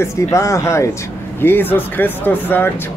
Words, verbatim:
ist die Wahrheit. Jesus Christus sagt,